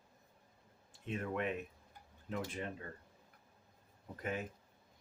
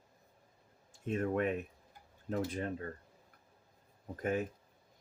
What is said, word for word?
Either way, no gender. Okay?